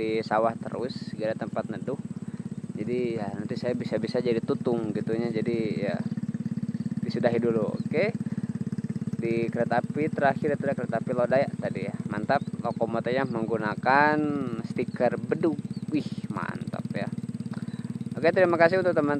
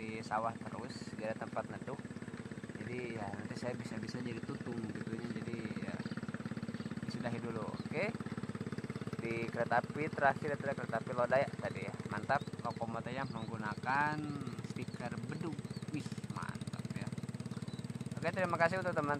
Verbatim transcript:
di sawah terus, gak ada tempat neduh. Jadi ya nanti saya bisa-bisa jadi tutung gitunya. Jadi ya disudahi dulu. Oke. Di kereta api terakhir itu kereta api Lodaya tadi ya. Mantap, lokomotifnya menggunakan stiker bedug. Wih, mantap ya. Oke, terima kasih untuk teman